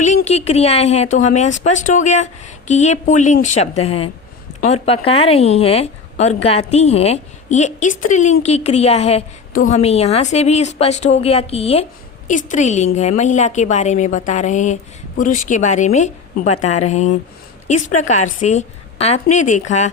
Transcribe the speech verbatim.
Pulling की क्रियाएं हैं तो हमें स्पष्ट हो गया कि ये पुल्लिंग शब्द है। और पका रही हैं और गाती हैं ये स्त्रीलिंग की क्रिया है तो हमें यहाँ से भी स्पष्ट हो गया कि ये स्त्रीलिंग है, महिला के बारे में बता रहे हैं, पुरुष के बारे में बता रहे हैं। इस प्रकार से आपने देखा